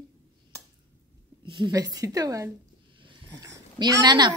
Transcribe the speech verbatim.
Besito, vale. Mira, Nana.